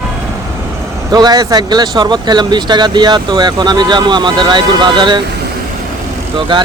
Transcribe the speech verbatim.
তো গাইস এক গ্লাস শরবত খেলাম বিশ টাকা দিয়া। তো এখন আমি যাবো আমাদের রায়পুর বাজারে। তো